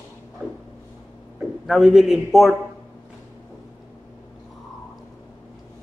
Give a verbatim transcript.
Now we will import